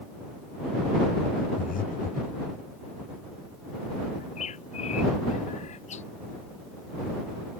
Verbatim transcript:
(no speech)